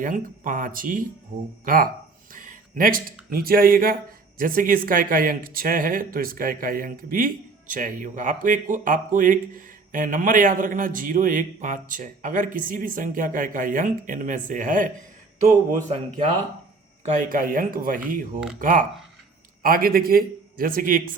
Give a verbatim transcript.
अंक पाँच ही होगा। नेक्स्ट नीचे आइएगा, जैसे कि इसका इकाई अंक छः है तो इसका इकाई अंक भी छः ही होगा। आपको एक को आपको एक नंबर याद रखना, जीरो एक पाँच छः। अगर किसी भी संख्या का इकाई अंक इनमें से है तो वो संख्या का इकाई अंक वही होगा। आगे देखिए, जैसे कि एक